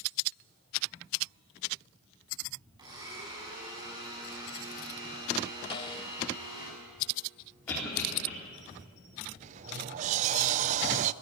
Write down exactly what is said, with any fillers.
(no speech)